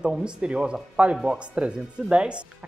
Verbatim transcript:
tão misteriosa Firebox trezentos e dez.